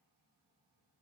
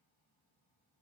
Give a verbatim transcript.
(no speech)